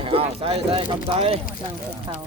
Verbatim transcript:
ใส่ใส่คำใส่